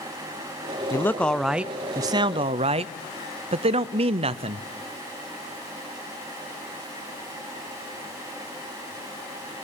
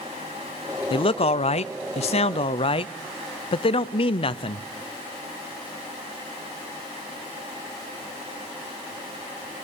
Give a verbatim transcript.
They look all right, they sound all right, but they don't mean nothing.